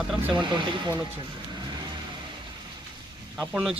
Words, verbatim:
మాత్రం సెవెన్ ట్వంటీకి ఫోన్ వచ్చింది. అప్పటి నుంచి